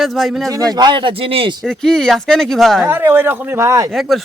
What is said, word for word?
ভাই মিনাজ ভাই ভাই এটা জিনিস এটা কি আজকে নাকি ভাই আরে ওই রকমই ভাই একবার